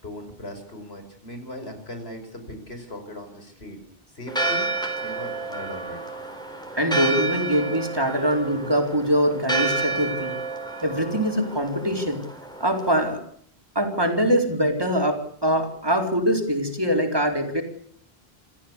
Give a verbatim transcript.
Don't brush too much. Meanwhile, uncle lights the biggest rocket on the street. Safety? Never heard of it. And don't even get me started on Durga Puja or Ganesh Chaturthi. Everything is a competition. Our, pa- our pandal is better, our, our, our food is tastier, like our decoration.